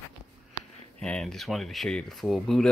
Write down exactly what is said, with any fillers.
And just wanted to show you the full boot up.